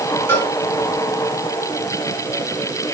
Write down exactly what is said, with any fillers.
(no speech)